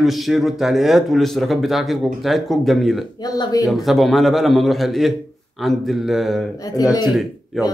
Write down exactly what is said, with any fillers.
الشير والتعليقات والاشتراكات بتاعتكم بتاعتكم الجميله. يلا بينا، يلا تابعوا معانا بقى لما نروح الايه عند الاتيليه. يلا.